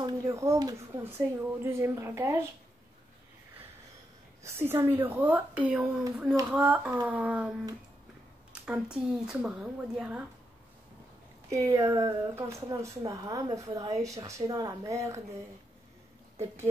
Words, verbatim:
cent mille euros, moi je vous conseille au deuxième braquage. C'est cent mille euros et on aura un, un petit sous-marin, on va dire là. Et euh, quand on sera dans le sous-marin, il bah, faudra aller chercher dans la mer des, des pièces.